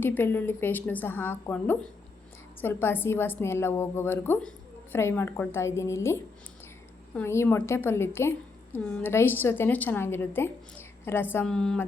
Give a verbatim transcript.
ಶುಂಠಿ ಬೆಳ್ಳುಳ್ಳಿ ಪೇಸ್ಟ್ನು ಸಹ ಹಾಕ್ಕೊಂಡು ಸ್ವಲ್ಪ ಹಸಿ ವಾಸನೆ ಎಲ್ಲ ಹೋಗೋವರೆಗೂ ಫ್ರೈ ಮಾಡ್ಕೊಳ್ತಾ ಇದ್ದೀನಿ. ಇಲ್ಲಿ ಈ ಮೊಟ್ಟೆ ಪಲ್ಯಕ್ಕೆ ರೈಸ್ ಜೊತೆನೇ ಚೆನ್ನಾಗಿರುತ್ತೆ. ರಸಮ್